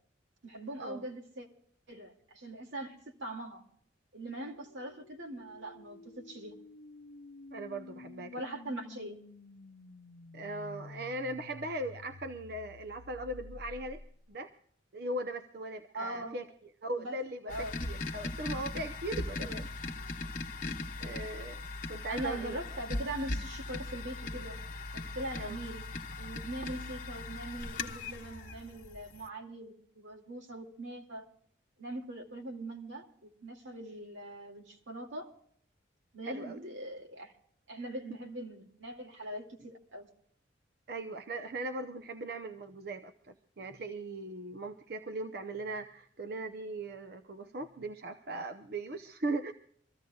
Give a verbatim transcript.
بحبهم قوي اه. بجد الساده، عشان بحس انا بحس بطعمها. اللي مليان مكسرات وكده ما لا ما بتبسطش بيها. انا برضو بحبها ولا كده. حتى المحشيه. آه، انا بحبها، عارفه ال- العسل الابيض اللي بيبقى عليها ده ده هو ده، بس هو ده يبقى فيها اه كتير، او ده بس اللي يبقى فيها اه كتير، أو طول ما هو فيها كتير يبقى تمام. آه، كنت عايزه انا اقول ايه؟ جربت قبل كده اعمل صوص شوكولاته في البيت وكده، طلع جميل. وبنعمل كيكه وبنعمل رز بلبن وبنعمل ام علي وبسبوسه وكنافه. بنعمل كل- كنافه بالمانجا وكنافه بال- بالشوكولاته. حلو قوي. بجد يعني احنا بيت بنحب نعمل حلويات كتير قوي. ايوه، احنا احنا هنا برضو بنحب نعمل مخبوزات اكتر، يعني تلاقي مامتي كده كل يوم تعمل لنا، تقول لنا دي كرواسون، دي مش عارفه بريوش